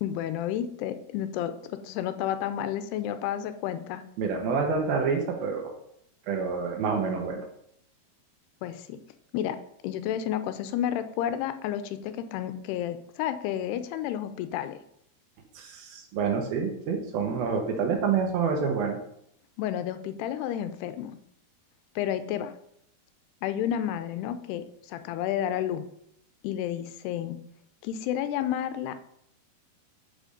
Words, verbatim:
Bueno, ¿viste? Ento- Entonces no estaba tan mal el señor para darse cuenta. Mira, no da tanta risa, pero, pero es más o menos bueno. Pues sí. Mira, yo te voy a decir una cosa, eso me recuerda a los chistes que están, que, ¿sabes? Que echan de los hospitales. Bueno, sí, sí, son, los hospitales también son a veces buenos. Bueno, de hospitales o de enfermos. Pero ahí te va. Hay una madre, ¿no? Que se acaba de dar a luz y le dicen, quisiera llamarla